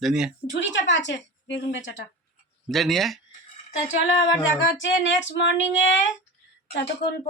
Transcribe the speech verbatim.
জানিয়ে ঝুড়ি চাপা আছে বেগুন বেচাটা জানিয়ে। তা চলো আবার দেখা হচ্ছে নেক্সট মর্নিং এ, ততক্ষণ